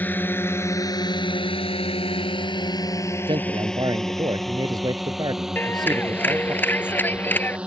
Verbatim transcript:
Gently unbarring the door, he made his way to the garden in pursuit of the sharp hawk.